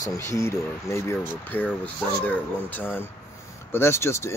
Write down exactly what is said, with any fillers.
some heat or maybe a repair was done there at one time. But that's just